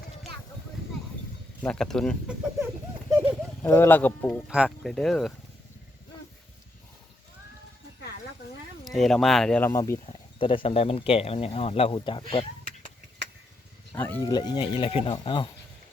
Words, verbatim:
นักกระทุนเออเราก็ปลูกผักเลยเด้อเดี๋ยวเรามาเดี๋ยวเรามาบิดให้ตัวได้สำได้มันแก่มันเนี่ยอ่อนเราหูจักเปิดเอาอีกเลยอีกอย่างอีกเลยพี่น้องเอา